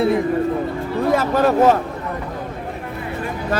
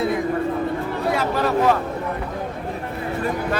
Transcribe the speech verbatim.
তুই একবারে কর